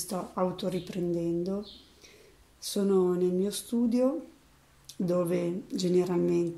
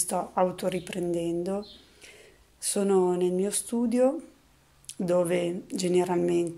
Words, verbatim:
sta autoriprendendo. Sono nel mio studio dove generalmente